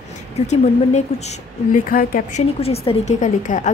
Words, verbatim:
क्योंकि मुनमुन ने कुछ लिखा है, कैप्शन ही कुछ इस तरीके का लिखा है,